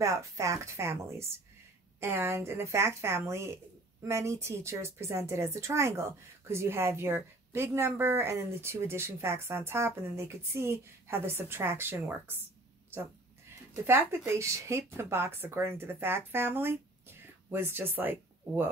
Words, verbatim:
about fact families. And in a fact family, many teachers present it as a triangle, because you have your big number and then the two addition facts on top, and then they could see how the subtraction works. So the fact that they shaped the box according to the fact family was just like, whoa.